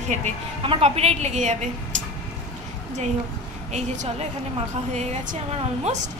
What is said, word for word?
খেতে, আমার কপিরাইট লেগে যাবে। যাই হোক, এই যে চলো এখানে মাখা হয়ে গেছে আমার অলমোস্ট।